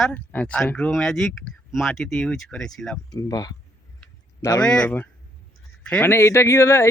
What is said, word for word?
আর grow magic মাটিতে use করেছিলাম। বাহ, দারুণ ব্যাপার। মানে এটা কি দাদা